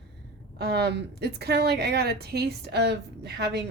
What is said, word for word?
Um, it's kind of like I got a taste of having